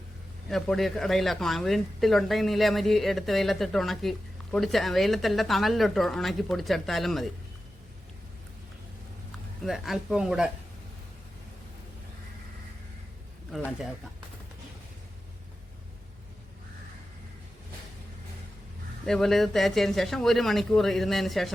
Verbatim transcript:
പൊടി കടയിലാക്കാം. വീട്ടിലുണ്ടെങ്കിൽ നീലമരി എടുത്ത് വെയിലത്തിട്ട് ഉണക്കി പൊടിച്ച വെയിലത്തല്ല തണലിലിട്ട് ഉണക്കി പൊടിച്ചെടുത്താലും മതി. ഇത് അല്പവും കൂടെ വെള്ളം ചേർക്കാം. ഇതേപോലെ ഇത് തേച്ചതിന് ശേഷം ഒരു മണിക്കൂർ ഇരുന്നതിന് ശേഷം